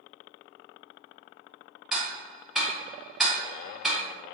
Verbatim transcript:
(no speech)